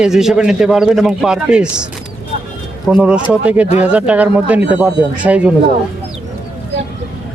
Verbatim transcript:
KG হিসেবে নিতে পারবেন এবং পার পিস পনেরোশো থেকে দুই হাজার টাকার মধ্যে নিতে পারবেন সাইজ অনুযায়ী।